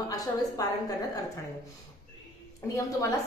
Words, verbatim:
अशा वेळेस पारायण करण्यात अर्थ नाही. नियम तुम्हाला